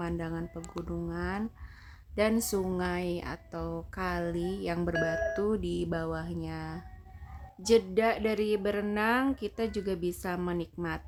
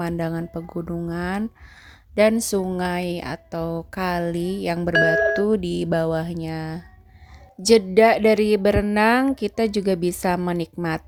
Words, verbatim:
pemandangan pegunungan dan sungai atau kali yang berbatu di bawahnya. Jeda dari berenang, kita juga bisa menikmati